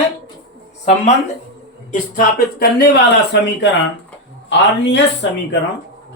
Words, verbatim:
संबंध स्थापित करने वाला समीकरण आर्नियस समीकरण